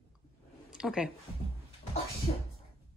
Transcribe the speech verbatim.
Okay. Oh, shit.